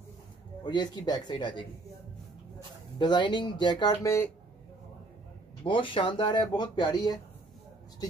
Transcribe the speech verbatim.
और ये इसकी बैक साइड आ जाएगी। डिजाइनिंग जैकार्ड में बहुत शानदार है, बहुत प्यारी है।